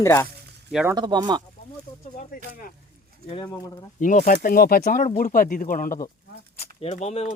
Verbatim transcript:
ఏడ ఉంటుంది బొమ్మ ఇంకో పది ఇంకో పది సంవత్సరాలు బూడిపోద్ది ఇది కూడా ఉండదు. ఏడ బొమ్మ